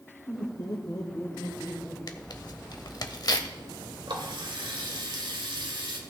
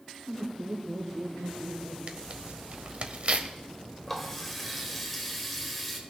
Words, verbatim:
(no speech)